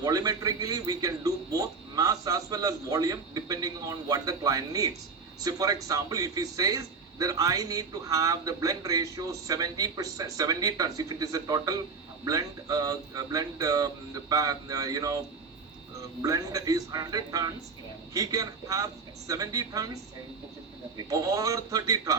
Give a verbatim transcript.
Volumetrically, we can do both mass as well as volume depending on what the client needs. So for example, if he says that I need to have the blend ratio seventy percent, seventy tons, if it is a total blend, uh, blend, um, uh, you know, uh, blend is one hundred tons, he can have seventy tons or thirty tons.